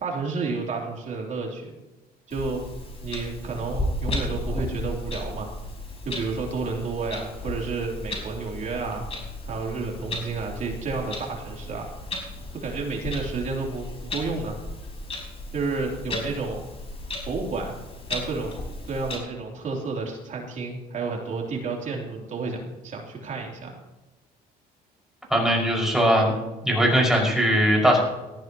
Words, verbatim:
大城市也有大城市的乐趣，就你可能永远都不会觉得无聊嘛。就比如说多伦多呀，或者是美国纽约啊，还有日本东京啊，这这样的大城市啊，就感觉每天的时间都不多用呢，就是有那种博物馆，还有各种各样的那种特色的餐厅，还有很多地标建筑，都会想想去看一下。啊，那也就是说你会更想去大城